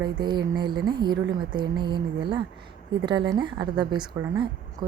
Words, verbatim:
ಇದೇ ಎಣ್ಣೆಯಲ್ಲೇ ಈರುಳ್ಳಿ ಮತ್ತು ಎಣ್ಣೆ ಏನಿದೆಯಲ್ಲ ಇದರಲ್ಲೇ ಅರ್ಧ ಬೇಯಿಸ್ಕೊಳ್ಳೋಣ.